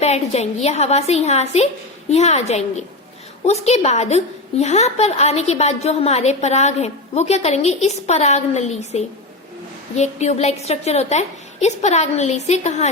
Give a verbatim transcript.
बैठ जाएंगी या हवा से यहाँ से यहाँ आ जाएंगे। उसके बाद यहाँ पर आने के बाद जो हमारे पराग हैं वो क्या करेंगे, इस पराग नली से, ये एक ट्यूब लाइक स्ट्रक्चर होता है, इस पराग नली से कहाँ